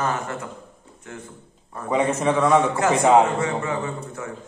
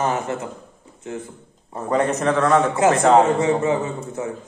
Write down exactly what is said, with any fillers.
Ah, aspetta. Cioè, ah, quella che ha segnato Ronaldo è Coppa Italia. Quella è Coppa Italia.